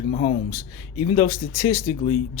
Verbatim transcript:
Mahomes, even though statistically